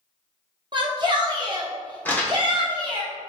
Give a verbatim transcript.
I'll kill you! Get out of here!